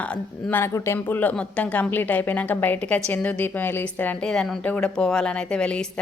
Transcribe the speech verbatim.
మనకు టెంపుల్లో మొత్తం కంప్లీట్ అయిపోయినాక బయటకు వచ్చి ఎందుకు దీపం వెలిగిస్తారంటే ఏదైనా ఉంటే కూడా పోవాలని అయితే వెలిగిస్తారు.